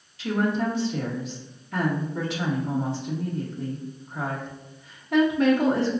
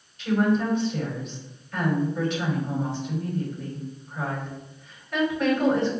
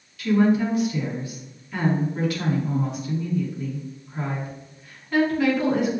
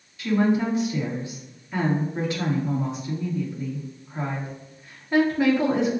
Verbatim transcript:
She went downstairs, and, returning almost immediately, cried, "Aunt Mabel is